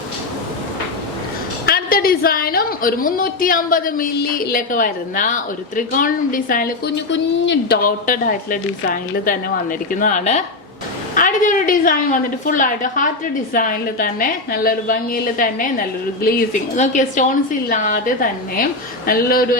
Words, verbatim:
അടുത്ത ഡിസൈനും ഒരു മുന്നൂറ്റി അമ്പത് മില്ലിയിലൊക്കെ വരുന്ന ഒരു ത്രികോണം ഡിസൈനിൽ കുഞ്ഞു കുഞ്ഞു ഡോട്ടഡ് ആയിട്ടുള്ള ഡിസൈനിൽ തന്നെ വന്നിരിക്കുന്നതാണ്. അടുത്തൊരു ഡിസൈൻ വന്നിട്ട് ഫുൾ ആയിട്ട് ഹാർട്ട് ഡിസൈനിൽ തന്നെ നല്ലൊരു ഭംഗിയിൽ തന്നെ നല്ലൊരു ഗ്ലേസിങ് നോക്കിയ സ്റ്റോൺസ് ഇല്ലാതെ തന്നെ നല്ലൊരു